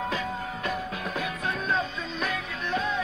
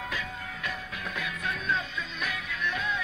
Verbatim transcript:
(no speech)